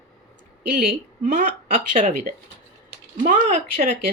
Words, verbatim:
ಇಲ್ಲಿ ಮ ಅಕ್ಷರವಿದೆ. ಮ ಅಕ್ಷರಕ್ಕೆ